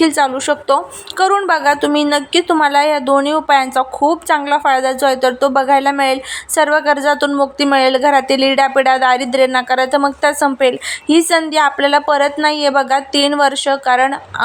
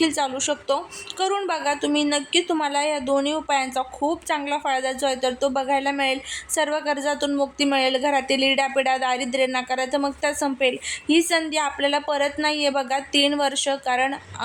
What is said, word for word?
देखील चालू शकतो. करून बघा तुम्ही, नक्की तुम्हाला या दोन्ही उपायांचा खूप चांगला फायदा जो आहे तर तो बघायला मिळेल. सर्व कर्जातून मुक्ती मिळेल, घरातील इडापिडा, दारिद्र्य, नकारात्मकता संपेल. ही संधी आपल्याला परत नाही आहे बघा तीन वर्ष, कारण